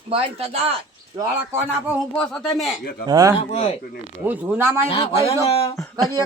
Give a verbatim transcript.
બંધ થતા લોડા કોણ આપો હું બોસ હતો મેં હું જૂના માં કદી